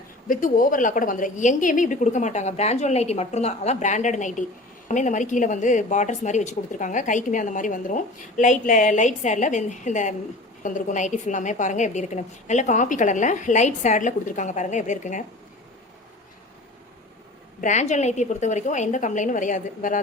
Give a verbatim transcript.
With overlock கூட வந்துடும். எங்கேயுமே இப்படி கொடுக்க மாட்டாங்க. பிராண்டட் நைட்டி மட்டும்தான், அதான் பிராண்டட் நைட்டி. இந்த மாதிரி கீழே வந்து பார்டர்ஸ் மாதிரி வச்சு கொடுத்துருக்காங்க. கைக்குமே அந்த மாதிரி வந்துடும். லைட்டில் லைட் சேடில் இந்த வந்துருக்கும் நைட்டி ஃபுல்லாமே. பாருங்கள் எப்படி இருக்குன்னு. நல்ல காப்பி கலரில் லைட் சேடில் கொடுத்துருக்காங்க. பாருங்கள் எப்படி இருக்குங்க. பிராண்டட் நைட்டியை பொறுத்த வரைக்கும் எந்த கம்ப்ளைண்ட்டும் வரையாது வராது